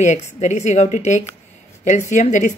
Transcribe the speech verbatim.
x. That is, you have to take L C M, that is